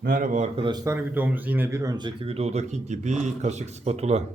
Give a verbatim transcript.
Merhaba arkadaşlar, videomuz yine bir önceki videodaki gibi kaşık spatula